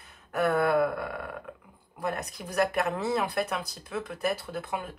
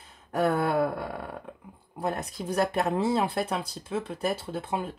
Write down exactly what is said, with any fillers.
Euh, voilà, ce qui vous a permis en fait un petit peu peut-être de prendre